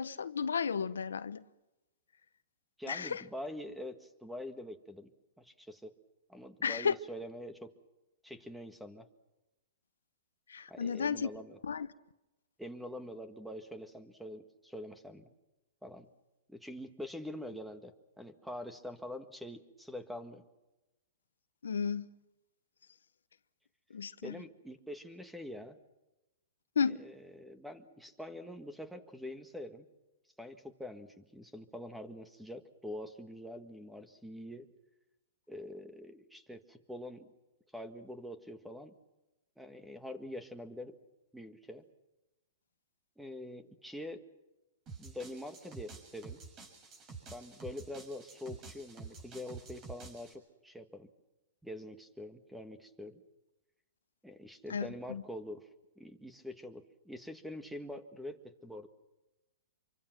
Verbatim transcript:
olsa Dubai olurdu herhalde. Yani Dubai, evet, Dubai'yi de bekledim açıkçası. Ama Dubai'yi söylemeye çok çekiniyor insanlar. Hani Neden emin olamıyor. çekiniyorlar ki? Emin olamıyorlar Dubai söylesem mi söyle, söylemesem mi falan. Çünkü ilk beşe girmiyor genelde. Hani Paris'ten falan şey sıra kalmıyor. Hmm, işte. Benim ilk beşimde şey ya, Hı, e, ben İspanya'nın bu sefer kuzeyini sayarım. İspanya'yı çok beğendim çünkü insanı falan harbiden sıcak. Doğası güzel, mimarisi iyi. E, işte futbolun kalbi burada atıyor falan. Yani harbi yaşanabilir bir ülke. E, ikiye Danimarka diye derim. Ben böyle biraz da soğukçuyum yani. Kuzey Avrupa'yı falan daha çok şey yaparım. Gezmek istiyorum, görmek istiyorum. E, işte evet. Danimarka olur, İ- İsveç olur. İsveç benim şeyimi ba- reddetti bu arada.